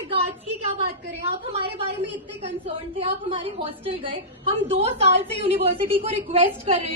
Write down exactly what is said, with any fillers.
guards की क्या बात करें, आप हमारे बारे में इतने कंसर्न थे, आप हमारे हॉस्टल गए, हम दो साल से यूनिवर्सिटी को रिक्वेस्ट कर रहे हैं